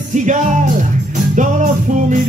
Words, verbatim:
cigale dans la fourmi.